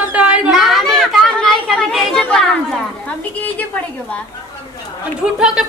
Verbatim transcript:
ना काम नहीं कभी कैसे पढ़ाऊंगा हमनी के इजे पढ़े के बा झूठो के